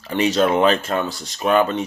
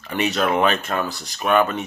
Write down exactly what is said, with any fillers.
I need y'all to like, comment, subscribe. I need